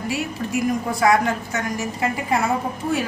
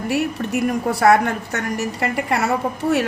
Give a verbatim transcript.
ఇప్పుడు దీన్ని ఇంకోసారి నలుపుతానండి, ఎందుకంటే కనవపప్పు ఇలా